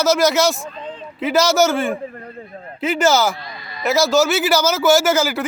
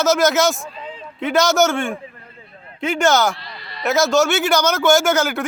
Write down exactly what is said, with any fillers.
ধরবি একাশ কিডা ধরবি কিডা একাশ ধরবি কিডা মানে কয়ে দে খালি